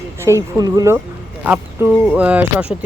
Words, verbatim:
সেই ফুলগুলো up to Saraswati